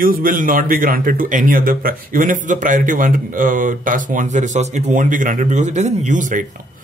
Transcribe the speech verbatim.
will not be granted to any other, pri even if the priority one uh, task wants the resource, it won't be granted because it doesn't use right now.